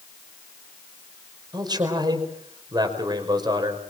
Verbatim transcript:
I'll try, laughed the Rainbow's daughter.